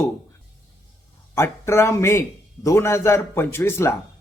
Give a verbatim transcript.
अठरा मे दोन हजार पंचवीस ला